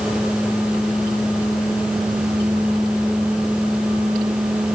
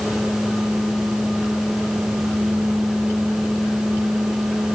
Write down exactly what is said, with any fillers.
(no speech)